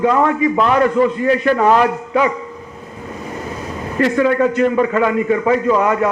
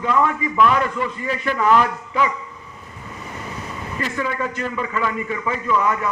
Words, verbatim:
गांव की bar association आज तक इस तरह का चेंबर खड़ा नहीं कर पाई जो आज